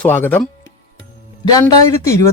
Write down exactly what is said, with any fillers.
സ്വാഗതം. രണ്ടായിരത്തി ഇരുപത്തി